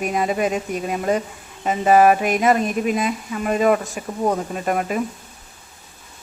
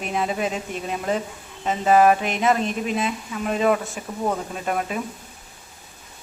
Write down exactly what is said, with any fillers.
പതിനാല് പേരെ എത്തിയിരിക്കണം. നമ്മൾ എന്താ ട്രെയിൻ ഇറങ്ങിയിട്ട് പിന്നെ നമ്മളൊരു ഓട്ടോറിക്ഷയ്ക്ക് പോന്നിക്കണം കേട്ടോ. അങ്ങോട്ട്